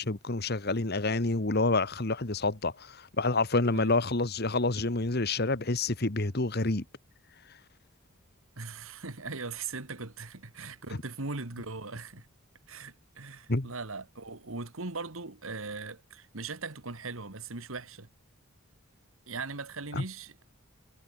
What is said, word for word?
عشان بيكونوا مشغلين اغاني، واللي هو بقى خلي الواحد يصدع. الواحد حرفيا لما اللي هو يخلص يخلص جيم وينزل الشارع بيحس فيه بهدوء غريب. ايوه، تحس انت كنت كنت في مولد جوه. لا لا، و- وتكون برضو آه، مش ريحتك تكون حلوة بس مش وحشة. يعني ما تخلينيش